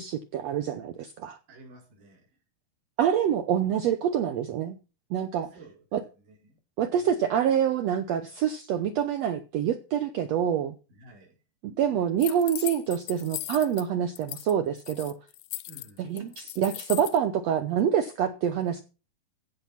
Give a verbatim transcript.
シュってあるじゃないですか。ありますね。あれも同じことなんですよね。なんか、そうわですね。私たちあれをなんか寿司と認めないって言ってるけど、はい。でも日本人としてそのパンの話でもそうですけど、うん。え、焼き焼きそばパンとか何ですかっていう話